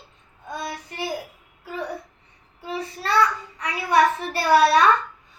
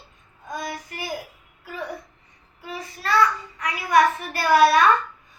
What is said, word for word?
श्री कृष्ण आणि वासुदेवाला